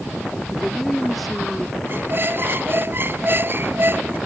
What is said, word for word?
Dali mo si